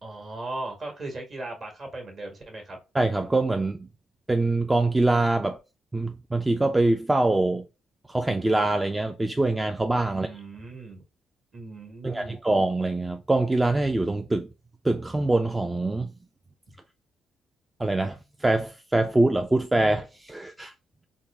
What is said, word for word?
อ๋อก็คือใช้กีฬาบาสเข้าไปเหมือนเดิมใช่ไหมครับใช่ครับก็เหมือนเป็นกองกีฬาแบบบางทีก็ไปเฝ้าเขาแข่งกีฬาอะไรเงี้ยไปช่วยงานเขาบ้างอะไรอืมอืช่วยงานที่กมองอะไรเงี้ยครับกองกีฬาเนี่ยอยู่ตรงตึกตึกข้างบนของอะไรนะแฟร์แฟร์ฟู้ดเหรอฟู้ดแฟร์